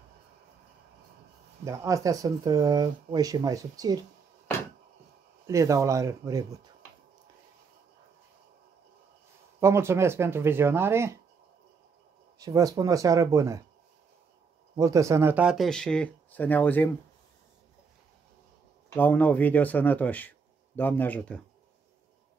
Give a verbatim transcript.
Da, astea sunt uh, oi și mai subțiri. Le dau la reboot. Vă mulțumesc pentru vizionare și vă spun o seară bună. Multă sănătate și să ne auzim la un nou video sănătoși. Doamne ajută!